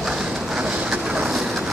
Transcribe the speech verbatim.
(no speech)